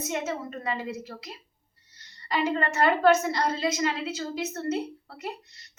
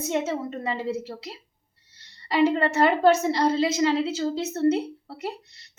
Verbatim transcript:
అయితే ఉంటుందండి వీరికి. ఓకే, అండ్ ఇక్కడ థర్డ్ పర్సన్ రిలేషన్ అనేది చూపిస్తుంది. ఓకే,